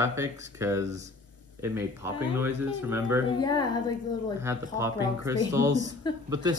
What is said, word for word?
graphics because it made popping noises, remember? Yeah, it had like the little like it had the pop popping crystals. But this